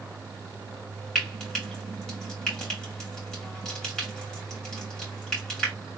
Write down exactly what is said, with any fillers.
(no speech)